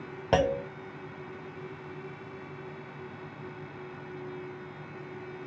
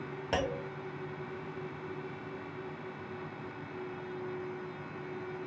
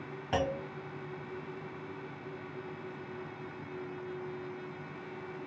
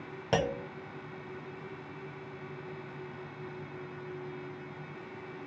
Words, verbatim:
(no speech)